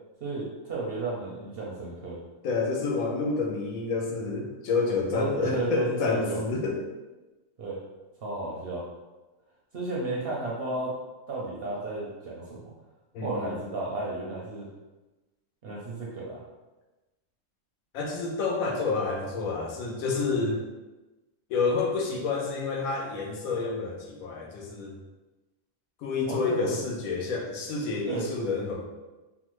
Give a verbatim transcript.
所以特别让人印象深刻。对啊，就是网络的迷因都是九九真的真的都是战士。九九，对，超好笑。之前没看还不知道到底大家在讲什么，后来才知嗯，道，哎，原来是原来是这个啊。那其实动漫做的还不错啦，是就是有人会不习惯，是因为它颜色用的很奇怪，就是故意哦，做一个对对视觉像视觉艺对，术的那种